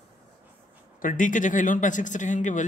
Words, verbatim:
तो डी के जगह इलेवन पॉइंट सिक्स रखेंगे,